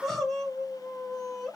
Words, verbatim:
(no speech)